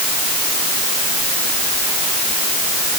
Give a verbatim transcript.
(no speech)